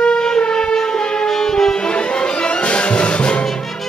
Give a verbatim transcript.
(no speech)